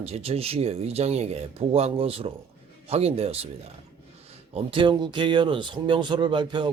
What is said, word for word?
제천시의 의장에게 보고한 것으로 확인되었습니다. 엄태영 국회의원은 성명서를 발표하고